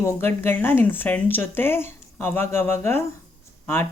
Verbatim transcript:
ಒಗ್ಗಟ್ಟುಗಳನ್ನ ನಿನ್ನ ಫ್ರೆಂಡ್ ಜೊತೆ ಅವಾಗವಾಗ ಆಟ